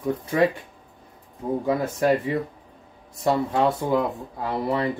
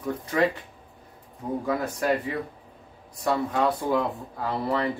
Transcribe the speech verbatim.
Good trick. We're gonna save you some hassle of unwinding.